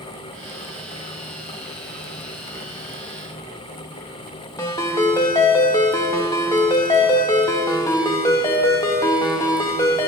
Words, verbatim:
(no speech)